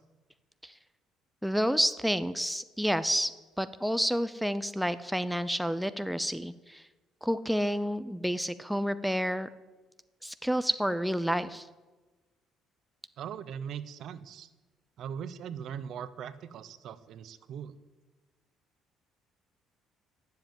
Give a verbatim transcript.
Those things, yes, but also things like financial literacy, cooking, basic home repair, skills for real life. Oh, that makes sense. I wish I'd learned more practical stuff in school.